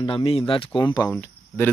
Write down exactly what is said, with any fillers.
under me in that compound, there is